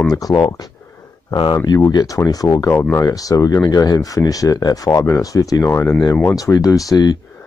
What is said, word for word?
on the clock, um, you will get twenty-four gold nuggets. So we're going to go ahead and finish it at five minutes fifty-nine, and then once we do see